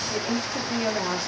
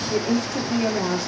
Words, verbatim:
It is to be around